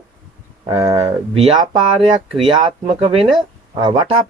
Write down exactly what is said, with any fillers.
ව්‍යාපාරයක් ක්‍රියාත්මක වෙන වටා